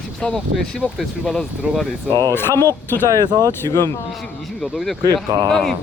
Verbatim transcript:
십삼억 중에 십억대 출발해서 들어가려 있어. 어, 삼억 투자해서 지금 이십, 이십 몇 억이죠. 그러니까. 한강이